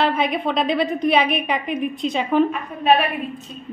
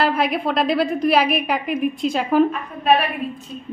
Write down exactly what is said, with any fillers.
আর ভাইকে ফোঁটা দেবে তো তুই আগে কাকে দিচ্ছিস এখন? এখন দাদাকে দিচ্ছি।